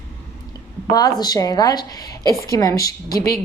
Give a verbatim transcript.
bazı şeyler eskimemiş gibi